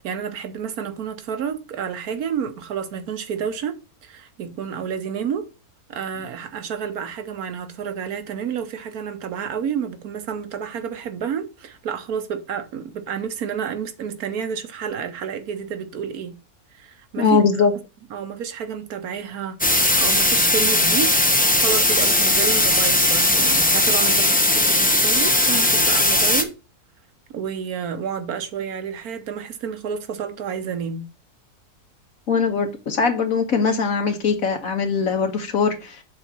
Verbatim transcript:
يعني انا بحب مثلا اكون اتفرج على حاجه م- خلاص ما يكونش في دوشه، يكون اولادي ناموا، آه، اشغل بقى حاجه معينه هتفرج عليها تمام. لو في حاجه انا متابعاها قوي، ما بكون مثلا متابعه حاجه بحبها، لا خلاص ببقى ببقى نفسي ان انا مست- مستنيه عايزه اشوف حلقه الحلقه الجديده بتقول ايه. ما اه فيش بقى بالظبط. مثلا او ما فيش حاجه متابعاها، او ما فيش فيلم جديد، خلاص يبقى بالنسبه لي الموبايل بس. يعني ساعات طبعا ما بفتح التلفزيون خالص، وامسك بقى الموبايل و- واقعد بقى شويه عليه لحد ما احس اني خلاص فصلت وعايزه انام. وانا برضو ساعات برضو ممكن مثلا اعمل كيكه، اعمل برضو فشار،